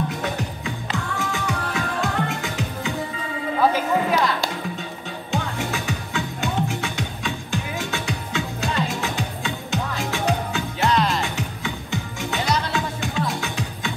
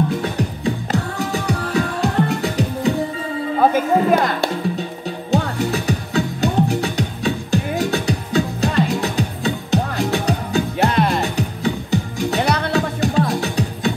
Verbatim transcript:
Oke, kumbia.